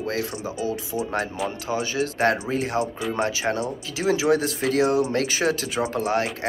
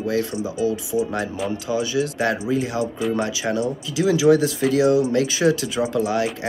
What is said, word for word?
away from the old Fortnite montages that really help grow my channel. If you do enjoy this video, make sure to drop a like